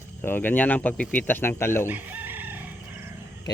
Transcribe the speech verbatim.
So ganyan ang pagpipitas ng talong.